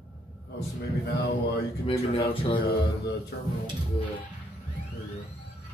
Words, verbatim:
Oh, so maybe now uh, you can maybe now try the, uh, the terminal. Yeah.